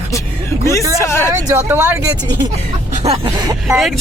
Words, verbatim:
আমি যতবার গেছি